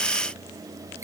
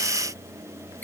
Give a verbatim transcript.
(no speech)